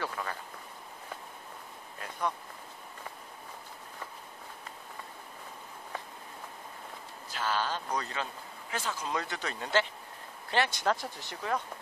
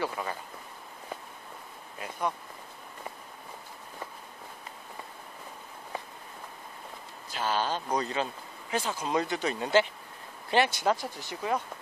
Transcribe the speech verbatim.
이쪽으로 가라. 그래서 자, 뭐 이런 회사 건물들도 있는데 그냥 지나쳐 주시고요.